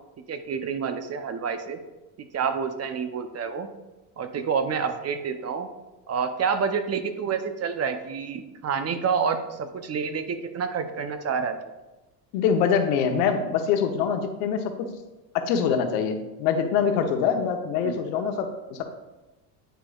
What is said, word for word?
ठीक है, केटरिंग वाले से, हलवाई से, कि क्या बोलता है नहीं बोलता है वो। और तेरे को अब मैं अपडेट देता हूँ। क्या बजट लेके तू वैसे चल रहा है कि खाने का और सब कुछ ले दे के कितना खर्च करना चाह रहा है? देख बजट नहीं है, मैं बस ये सोच रहा हूँ ना जितने में सब कुछ अच्छे से हो जाना चाहिए। मैं जितना भी खर्च हो जाए मैं मैं ये सोच रहा हूँ ना सब सब